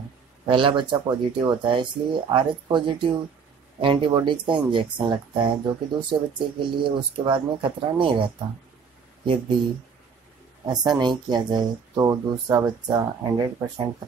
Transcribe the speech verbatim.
पहला बच्चा पॉजिटिव होता है, इसलिए आर एच पॉजिटिव एंटीबॉडीज का इंजेक्शन लगता है, जो कि दूसरे बच्चे के लिए उसके बाद में खतरा नहीं रहता। यदि ऐसा नहीं किया जाए तो दूसरा बच्चा हंड्रेड परसेंट